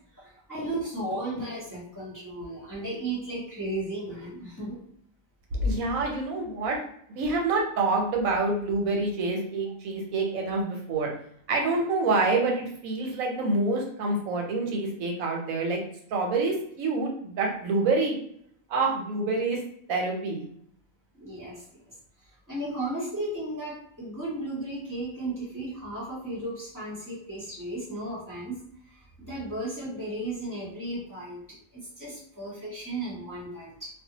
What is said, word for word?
I lose all my self control and I eat like crazy, man. Yeah, you know what? We have not talked about blueberry cheesecake, cheesecake enough before. I don't know why, but it feels like the most comforting cheesecake out there. Like strawberry is cute, but blueberry, ah, blueberry is therapy. Yes, yes. And I honestly think that a good blueberry cake can defeat half of Europe's fancy pastries, no offense. That burst of berries in every bite. It's just perfection in one bite.